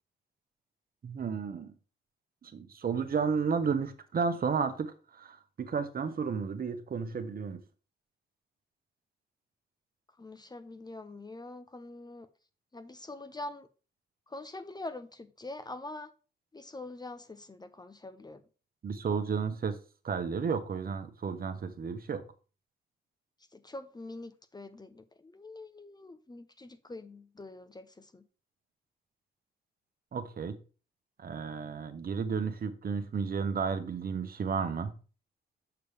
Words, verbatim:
Hımm. Şimdi solucanına dönüştükten sonra artık birkaç tane sorun var. bir konuşabiliyor musun? Konuşabiliyor muyum? Konu ya bir solucan konuşabiliyorum Türkçe ama bir solucan sesinde konuşabiliyorum. Bir solucanın ses telleri yok. O yüzden solucan sesi diye bir şey yok. İşte çok minik böyle duyuluyor. Küçücük duyulacak sesim. Okey. Ee, geri dönüşüp dönüşmeyeceğine dair bildiğin bir şey var mı?